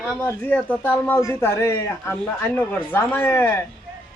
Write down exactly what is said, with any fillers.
আমার জিয়া তো তালমাল দিতা রে, আমরা অন্য ঘর জামায়ে